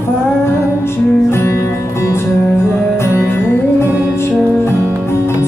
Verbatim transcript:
(no speech)